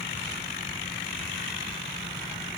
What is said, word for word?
(no speech)